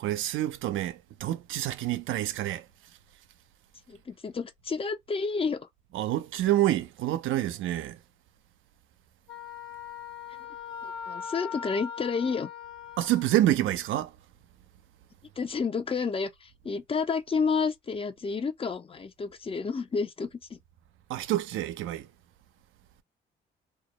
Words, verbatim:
これスープと麺、どっち先に行ったらいいですかね。別にどっちだっていいよ。あ、どっちでもいい。こだわってないですね。まあスープから言ったらいいよ。あ、スープ全部いけばいいですか？って全部食うんだよ。いただきますってやついるか、お前。一口で飲んで一口。あ、一口でいけばいい。